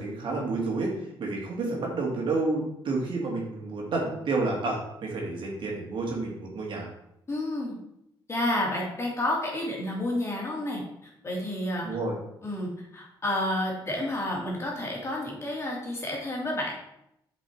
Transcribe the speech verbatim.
Mình khá là bối rối ấy, bởi vì không biết phải bắt đầu từ đâu, từ khi mà mình muốn đặt mục tiêu là, ờ, mình phải để dành tiền để mua cho mình một ngôi nhà. Ừm, chà, bạn đang có cái ý định là mua nhà, đúng hông nè? Vậy thì, ờ, Đúng rồi. ừm, ờ, để mà mình có thể có những cái, ơ, chia sẻ thêm với bạn